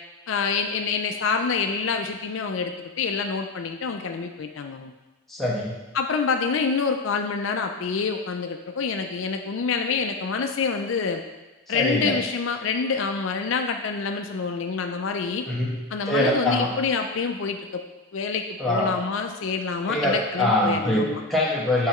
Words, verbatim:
அ என் என்னை என்னை சார்ந்த எல்லா விஷயத்தையுமே அவங்க எடுத்துக்கிட்டு, எல்லாம் நோட் பண்ணிக்கிட்டு அவங்க கிளம்பி போயிட்டாங்க அவங்க. சரி. அப்புறம் பார்த்தீங்கன்னா, இன்னும் ஒரு கால் மணி நேரம் அப்படியே உட்காந்துகிட்டு இருக்கோம். எனக்கு எனக்கு உண்மையாலுமே எனக்கு மனசே வந்து ரெண்டு சரியில்ல. விஷயமா ரெண்டு ஆமா ரெண்டாம் கட்ட நிலைமைன்னு சொல்லுவோம் இல்லைங்களா? அந்த மாரி ம்ஹ்ம். அந்த மனது வந்து ஆமா. இப்படியும் அப்படியும் போயிட்டுருக்கு. வேலைக்கு ஆ. போலாமா? சேரலாமா? இல்ல. இல்ல ஆ கிளம்பி புரியுது. போயிரலாமா? கிளம்பி போயிடலாம்.